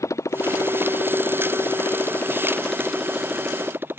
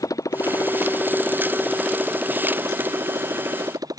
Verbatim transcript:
(no speech)